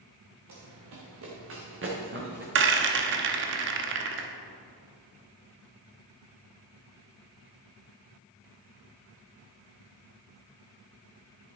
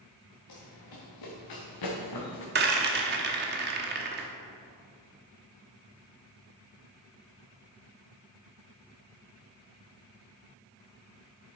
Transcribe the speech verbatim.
(no speech)